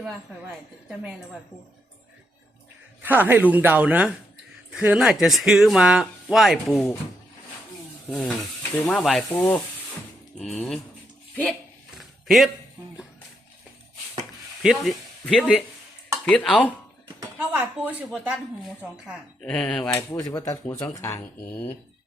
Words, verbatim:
ว่าคอยไหวเจ้าแม่หรือไหวปู่ถ้าให้ลุงเดานะเธอน่าจะซื้อมาไหว้ปู่อืมซื้อมาไหว้ปู่อืมพิษพิษพิษพิษดิพิษเอาถ้าไหว้ปู่สิบตัดหูสองข้างเออไหว้ปู่สิบตัดหูสองข้างอืม